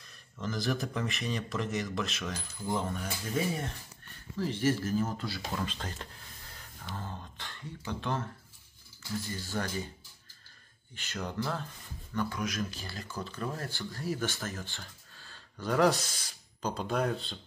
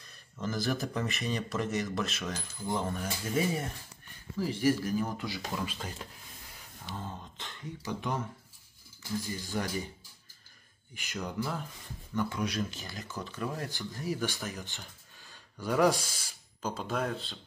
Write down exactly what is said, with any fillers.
Он из этого помещения прыгает в большое главное отделение. Ну и здесь для него тоже корм стоит. Вот. И потом здесь сзади еще одна на пружинке легко открывается и достается. За раз попадаются